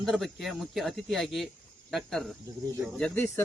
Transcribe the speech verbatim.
ಸಂದರ್ಭಕ್ಕೆ ಮುಖ್ಯ ಅತಿಥಿಯಾಗಿ ಡಾಕ್ಟರ್ ಜಗದೀಶ್ ಸರ್